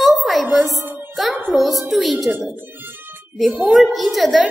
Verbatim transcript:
How fibers come close to each other? They hold each other